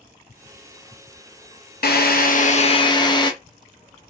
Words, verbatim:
(no speech)